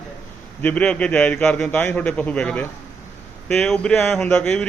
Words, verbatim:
ਜੇ ਵੀਰੇ ਅੱਗੇ ਜਾਇਜ਼ ਕਰਦੇ ਹੋ ਤਾਂ ਹੀ ਤੁਹਾਡੇ ਪਸ਼ੂ ਵਿਕਦੇ ਆ। ਤੇ ਉਹ ਵੀਰੇ ਐਂ ਹੁੰਦਾ ਕਈ ਵਾਰੀ